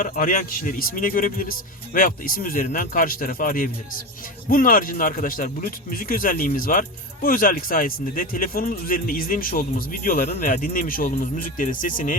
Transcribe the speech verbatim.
arayan kişileri ismiyle görebiliriz veyahut da isim üzerinden karşı tarafı arayabiliriz. Bunun haricinde arkadaşlar Bluetooth müzik özelliğimiz var. Bu özellik sayesinde de telefonumuz üzerinde izlemiş olduğumuz videoların veya dinlemiş olduğumuz müziklerin sesini